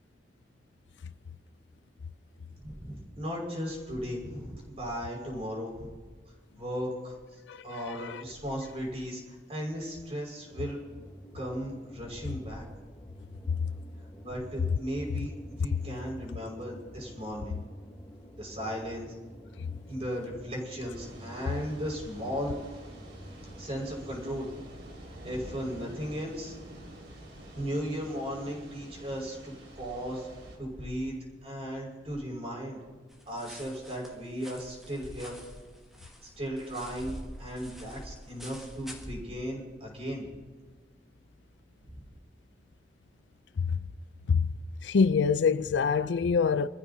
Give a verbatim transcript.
Not just today, by tomorrow. Work or responsibilities and stress will come rushing back. But maybe we can remember this morning the silence, the reflections, and the small sense of control. If uh, nothing else, New Year morning teach us to pause, to breathe, and to remind ourselves that we are still here, still trying, and that's enough to begin again. Yes, exactly. You're